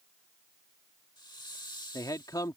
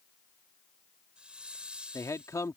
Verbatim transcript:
They had come